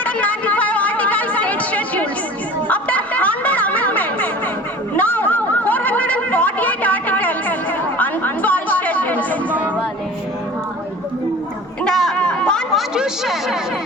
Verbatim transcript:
ninety-five articles, state schedules. After one hundred amendments, now four hundred forty-eight articles and twelve schedules. In the Constitution,